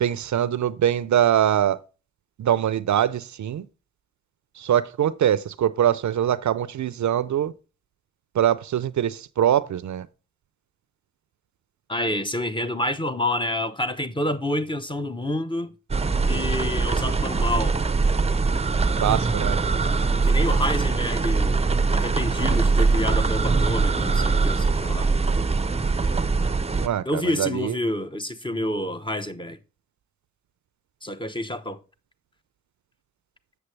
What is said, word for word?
pensando no bem da, da humanidade, sim. Só que acontece, as corporações elas acabam utilizando para os seus interesses próprios, né? Aí, esse é o enredo mais normal, né? O cara tem toda a boa intenção do mundo e é usado para o mal. Fácil, né? Que nem o Heisenberg arrependido de ter criado a bomba atômica, não sei o que. Ah, eu vi esse ali... movie, esse filme, o Heisenberg. Só que eu achei chatão.